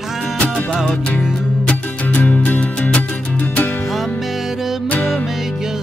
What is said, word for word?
How about you?